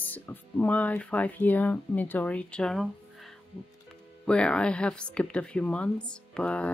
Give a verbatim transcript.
my five-year Midori journal, where I have skipped a few months, but